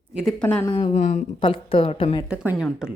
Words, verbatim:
இது இப்போ நான் பழுத்த டொமேட்டோ கொஞ்சம்